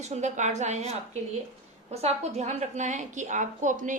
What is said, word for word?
सुंदर कार्ड्स आए हैं आपके लिए। बस आपको ध्यान रखना है कि आपको अपने